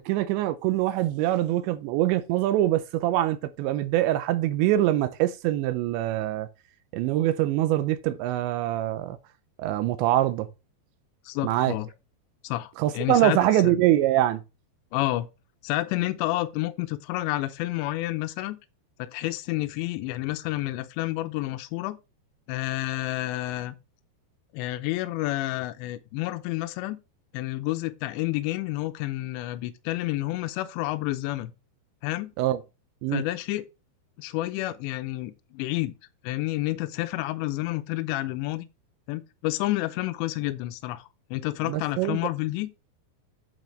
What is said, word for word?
كده كده كل واحد بيعرض وجهة وجهة نظره، بس طبعا انت بتبقى متضايق لحد كبير لما تحس ان ال ان وجهة النظر دي بتبقى آه، متعارضة بالظبط اه. معاك، صح خاصة يعني لو في ساعات. حاجة دينية يعني. اه ساعات ان انت اه ممكن تتفرج على فيلم معين مثلا، فتحس ان فيه يعني مثلا من الافلام برضو المشهورة، آه آه، غير آه آه، مارفل مثلا، كان الجزء بتاع اند جيم ان هو كان آه، بيتكلم ان هم سافروا عبر الزمن، فاهم؟ اه. مم. فده شيء شوية يعني بعيد، فاهمني؟ ان انت تسافر عبر الزمن وترجع للماضي، فاهم؟ بس هو من الافلام الكويسة جدا الصراحة. يعني انت اتفرجت على بس افلام انت مارفل دي؟